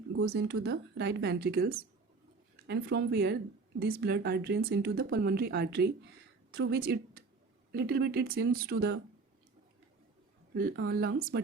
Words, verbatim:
goes into the right ventricles, and from where this blood drains into the pulmonary artery, through which it little bit it sends to the uh, lungs, but